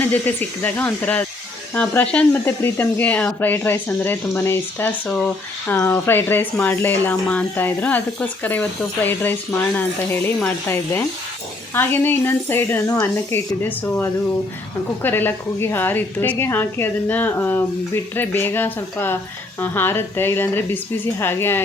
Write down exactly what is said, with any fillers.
ಜೊತೆ ಸಿಕ್ಕಿದಾಗ ಒಂಥರ ಪ್ರಶಾಂತ್ ಮತ್ತು ಪ್ರೀತಮ್ಗೆ ಫ್ರೈಡ್ ರೈಸ್ ಅಂದರೆ ತುಂಬಾ ಇಷ್ಟ. ಸೊ ಫ್ರೈಡ್ ರೈಸ್ ಮಾಡಲೇ ಇಲ್ಲ ಅಮ್ಮ ಅಂತ ಇದ್ದರು. ಅದಕ್ಕೋಸ್ಕರ ಇವತ್ತು ಫ್ರೈಡ್ ರೈಸ್ ಮಾಡೋಣ ಅಂತ ಹೇಳಿ ಮಾಡ್ತಾಯಿದ್ದೆ. ಹಾಗೆಯೇ ಇನ್ನೊಂದು ಸೈಡ್ ನಾನು ಅನ್ನಕ್ಕೆ ಇಟ್ಟಿದ್ದೆ. ಸೊ ಅದು ಕುಕ್ಕರೆಲ್ಲ ಕೂಗಿ ಹಾರಿತ್ತು. ಹೇಗೆ ಹಾಕಿ ಅದನ್ನು ಬಿಟ್ಟರೆ ಬೇಗ ಸ್ವಲ್ಪ ಹಾರುತ್ತೆ, ಇಲ್ಲಾಂದರೆ ಬಿಸಿ ಬಿಸಿ ಹಾಗೆ